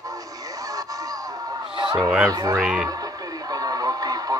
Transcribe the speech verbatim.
So every